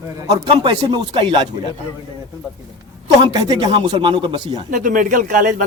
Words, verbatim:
और कम पैसे में उसका इलाज हो जाता है। तो हम कहते हैं कि हाँ मुसलमानों का मसीहा है। नहीं तो मेडिकल कॉलेज